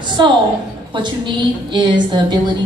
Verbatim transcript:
So what you need is the ability